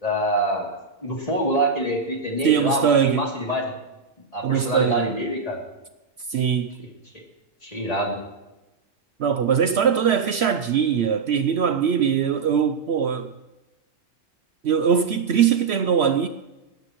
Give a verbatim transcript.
da, do fogo lá, aquele, aquele tenente Sim, a lá, Mustang. Massa demais a personalidade dele, cara. Sim. Achei irado. Não, pô, mas a história toda é fechadinha, termina o anime, eu, eu pô, eu, eu fiquei triste que terminou o anime,